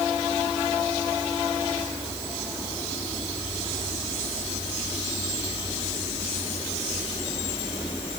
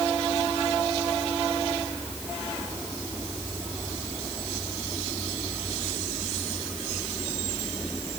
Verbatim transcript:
(no speech)